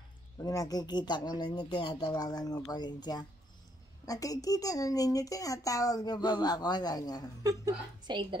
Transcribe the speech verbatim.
Pag nakikita ka na niya, tinatawagan mo pa rin siya. Nakikita na ninyo, tinatawag niyo ba ba ako? Sa idra.